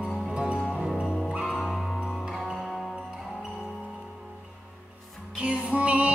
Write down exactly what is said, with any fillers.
Give me